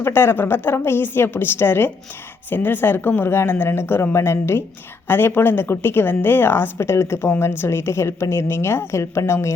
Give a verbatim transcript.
கஷ்டப்பட்டார். அப்புறம் பார்த்தா ரொம்ப ஈஸியாக பிடிச்சிட்டாரு. செந்தில் சாருக்கும் முருகானந்தனுக்கும் ரொம்ப நன்றி. அதே போல் இந்த குட்டிக்கு வந்து ஹாஸ்பிட்டலுக்கு போங்கன்னு சொல்லிட்டு ஹெல்ப் பண்ணியிருந்தீங்க. ஹெல்ப் பண்ணவங்க